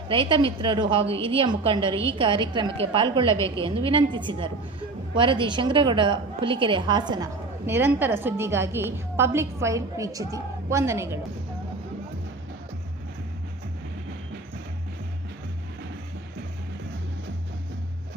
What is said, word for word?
ರೈತ ಮಿತ್ರರು ಹಾಗೂ ಹಿರಿಯ ಮುಖಂಡರು ಈ ಕಾರ್ಯಕ್ರಮಕ್ಕೆ ಪಾಲ್ಗೊಳ್ಳಬೇಕು ಎಂದು ವಿನಂತಿಸಿದರು. ವರದಿ ಶಂಕರಗೌಡ, ಹುಲಿಕೆರೆ, ಹಾಸನ. ನಿರಂತರ ಸುದ್ದಿಗಾಗಿ ಪಬ್ಲಿಕ್ ಫೈಲ್ ವೀಕ್ಷಿಸಿ. ವಂದನೆಗಳು.